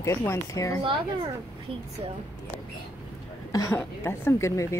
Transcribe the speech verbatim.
Good ones here. A lot of them are pizza. That's some good movies.